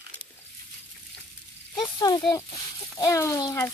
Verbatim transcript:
This one didn't, it only has